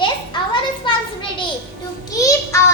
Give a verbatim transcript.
It's our responsibility to keep our